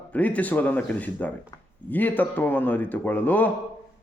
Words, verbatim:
ಪ್ರೀತಿಸುವುದನ್ನು ಕಲಿಸಿದ್ದಾರೆ. ಈ ತತ್ವವನ್ನು ಅರಿತುಕೊಳ್ಳಲು